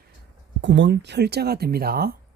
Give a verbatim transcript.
구멍 혈자가 됩니다.